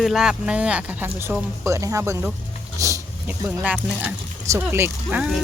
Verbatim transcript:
คือลาบเนื้อค่ะท่านผู้ชมเปิดให้เฮาเบิ่งดูอยากเบิ่งลาบเนื้อสุกเล็ก